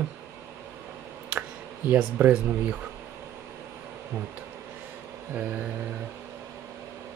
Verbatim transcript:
Я збризнув їх. От. Е